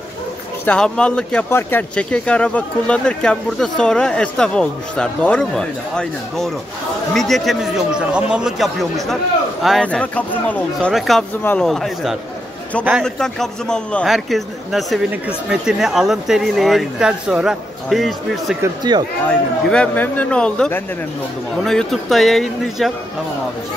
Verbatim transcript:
İşte hamallık yaparken, çekik araba kullanırken burada sonra esnaf olmuşlar. Doğru aynen mu? Öyle, aynen doğru. Midye temizliyormuşlar, hamallık yapıyormuşlar. Aynen. Sonra kabzımal olmuşlar. Sonra kabzımal olmuşlar. Aynen. Çobanlıktan Her, kabzımallığa. Herkes nasibinin kısmetini alın teriyle yedikten sonra aynen. hiçbir sıkıntı yok. Aynen. Güven memnun oldum. Ben de memnun oldum abi. Bunu YouTube'da yayınlayacağım. Tamam abi.